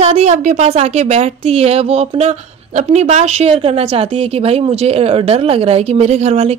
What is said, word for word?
शादी आपके पास आके बैठती है, वो अपना अपनी बात शेयर करना चाहती है कि भाई मुझे डर लग रहा है कि मेरे घर वाले